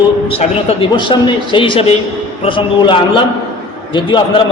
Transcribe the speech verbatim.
স্বাধীনতা দিবস সামনে, সেই হিসাবে প্রসঙ্গগুলো আনলাম। যদিও আপনারা